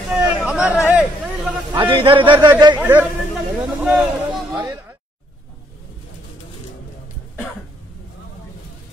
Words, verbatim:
अमर रहे। आज इधर इधर इधर इधर